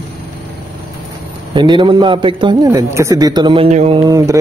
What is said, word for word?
Hindi naman maapektuhan yan eh. Kasi dito naman yung